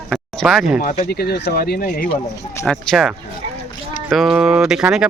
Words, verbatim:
पाँच हैं। माता जी के जो सवारी है ना यही वाला है। अच्छा, तो दिखाने का